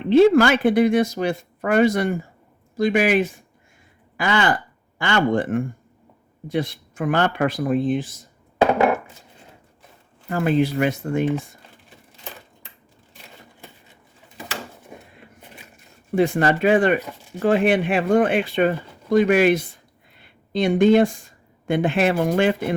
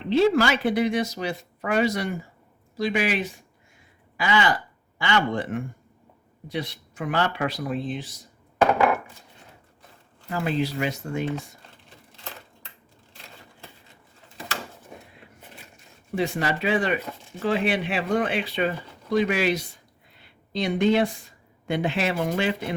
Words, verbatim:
You might could do this with frozen blueberries. I I wouldn't, just for my personal use. I'm gonna use the rest of these. Listen, I'd rather go ahead and have a little extra blueberries in this than to have them left in